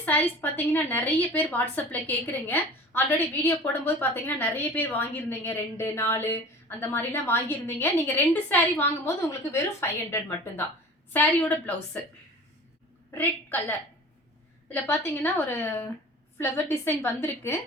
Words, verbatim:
சாரீஸ் பார்த்தீங்கன்னா நிறைய பேர் வாட்ஸ்அப்பில் கேட்குறீங்க. ஆல்ரெடி வீடியோ போடும்போது பார்த்தீங்கன்னா நிறைய பேர் வாங்கியிருந்தீங்க, ரெண்டு நாலு அந்த மாதிரிலாம் வாங்கியிருந்தீங்க. நீங்கள் ரெண்டு சாரீ வாங்கும் போது உங்களுக்கு வெறும் ஃபைவ் ஹண்ட்ரட் மட்டும்தான். சாரியோட ப்ளவுஸு ரெட் கலர், இதில் பார்த்தீங்கன்னா ஒரு ஃப்ளவர் டிசைன் வந்திருக்கு.